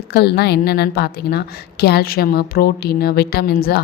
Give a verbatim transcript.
சத்துக்கள்னால் என்னென்னு பார்த்தீங்கன்னா calcium, protein, vitamins